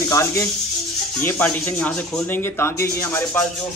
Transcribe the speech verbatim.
निकाल के ये पार्टीशन यहाँ से खोल देंगे ताकि ये हमारे पास जो